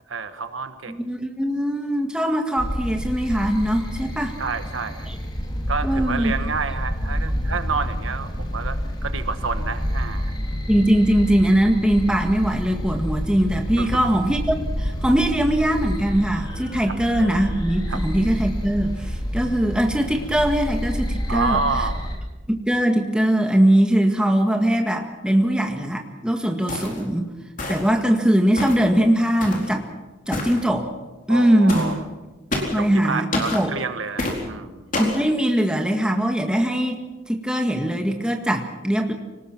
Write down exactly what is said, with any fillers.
เออเขาอ้อนเก่งอืมชอบมาคอเคลียร์ใช่ไหมคะเนาะใช่ปะใช่ใช่ก็เถือว่าเลี้ยงออง่ายฮะถ้าถ้านอนอย่างเงี้ยผมว่าก็ก็ดีกว่าซนนะอ่า จริงจริงจริงจริงอันนั้นปีนป่ายไม่ไหวเลยปวดหัวจริงแต่พี่ก็ของพี่ก็ของพี่เลี้ยงไม่ยากเหมือนกันค่ะชื่อไทเกอร์นะอันนี้ของพี่ก็ไทเกอร์ก็คือเออชื่อทิกเกอร์ไม่ใช่ไทเกอร์ชื่อทิกเกอ๋ออร์ทิกเกอร์ทิกเกอร์อันนี้คือเขาประเภทแบบเป็นผู้ใหญ่ละโลกส่วนตัวสูงแต่ว่ากลางคืนนี่ชอบเดินเพ่นพ่านจับจับจิ้งจกอืโอ้มคอยหาบ้านเราตะปบ เกลี้ยงเลยนะอืมไม่มีเหลือเลยค่ะเพราะอย่าได้ให้ทิกเกอร์เห็นเลยทิกเกอร์จัดเรียบ